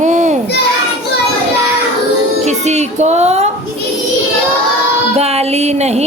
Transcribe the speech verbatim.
किसी को गाली नहीं